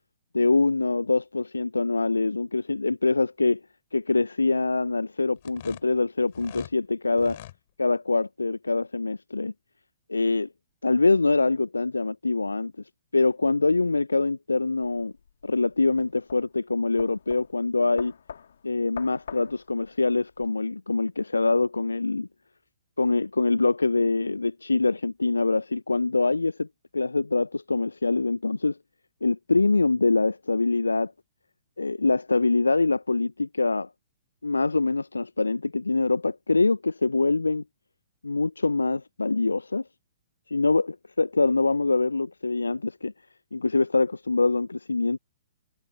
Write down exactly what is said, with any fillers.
de uno o dos por ciento anuales, un creci- empresas que, que crecían al cero punto tres, al cero punto siete cada, cada quarter, cada semestre. Eh, tal vez no era algo tan llamativo antes, pero cuando hay un mercado interno relativamente fuerte como el europeo, cuando hay eh, más tratos comerciales como el, como el que se ha dado con el, con el, con el bloque de, de Chile, Argentina, Brasil, cuando hay esa clase de tratos comerciales, entonces el premium de la estabilidad, eh, la estabilidad y la política más o menos transparente que tiene Europa, creo que se vuelven mucho más valiosas. Si no, claro, no vamos a ver lo que se veía antes, que inclusive estar acostumbrados a un crecimiento